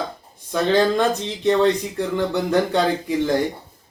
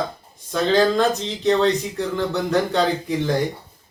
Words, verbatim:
सगळ्यांनाच e KYC करणं बंधनकारक केलेलं आहे.